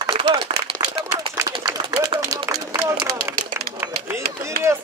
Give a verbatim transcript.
Так, это было очень интересно. В этом напряженно. Интересно.